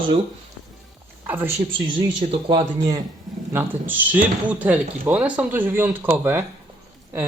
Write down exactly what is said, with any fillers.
A wy się przyjrzyjcie dokładnie na te trzy butelki, bo one są dość wyjątkowe.